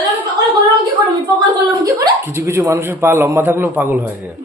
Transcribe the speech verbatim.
কিছু কিছু মানুষের পা লম্বা থাকলেও পাগল হয়।